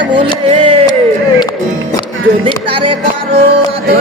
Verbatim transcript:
বলে যদি তারে কারো